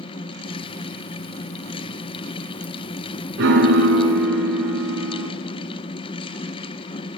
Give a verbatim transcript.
(no speech)